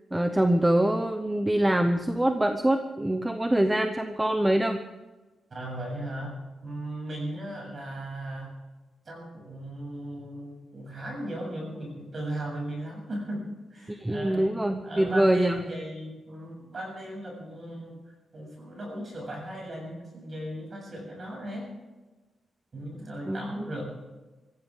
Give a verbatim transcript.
Ờ, chồng tớ đi làm suốt, bận suốt, không có thời gian chăm con mấy đâu. À vậy hả? Ừm, Mình á, là chăm cũng, cũng khá nhiều, nhiều lúc mình cũng tự hào về mình lắm. Ừ, ừ, À, đúng rồi, à, tuyệt ban vời nhỉ. đêm dậy ừm, ban đêm là cũng, cũng nó uống sữa phải hai lần, dậy pha sữa cho nó đấy. Ừ, rồi Ừ. tắm rửa.